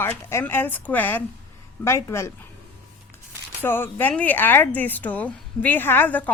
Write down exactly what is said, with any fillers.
M L square by twelve. So when we add these two, we have the